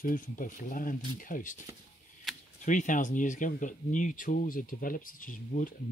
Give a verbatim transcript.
food from both land and coast. three thousand years ago, we've got new tools that developed, such as wood and